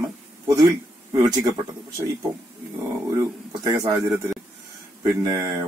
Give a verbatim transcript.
പൊതുവിൽ വിവക്ഷിക്കപ്പെട്ടത്. പക്ഷെ ഇപ്പം ഒരു പ്രത്യേക സാഹചര്യത്തിൽ പിന്നെ